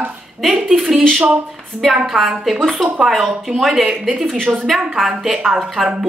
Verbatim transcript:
dentifricio sbiancante, questo qua è ottimo ed è dentifricio sbiancante al carbone.